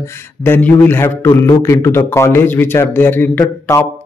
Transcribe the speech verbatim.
then you will have to look into the college which are there in the top